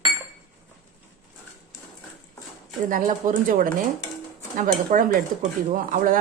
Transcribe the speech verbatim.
இது நல்லா பொரிஞ்ச உடனே நம்ம அந்த குழம்புல எடுத்து கொட்டிடுவோம். அவ்வளோதான்.